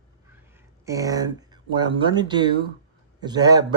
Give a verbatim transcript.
And what I'm going to do is I have